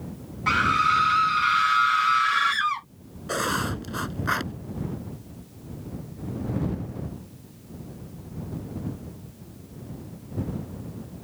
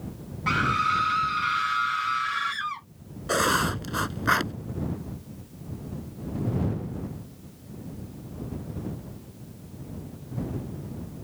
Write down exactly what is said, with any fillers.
(no speech)